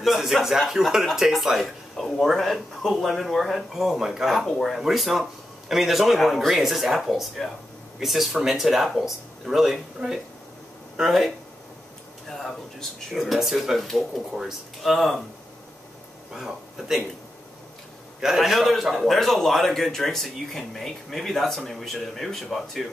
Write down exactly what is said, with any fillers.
This is exactly what it tastes like. A warhead? A lemon warhead? Oh my god. Apple warhead. What do you smell? I mean, there's only apples. One ingredient. It's just apples. Yeah. It's just fermented apples. Really? Right? Right? Yeah, apple juice and sugar. That's with my vocal cords. Um. Wow. That thing. I know there's there's a lot of good drinks that you can make. Maybe that's something we should have. Maybe we should have bought two.